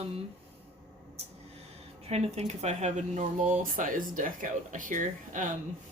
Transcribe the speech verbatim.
Um, trying to think if I have a normal size deck out here. Um,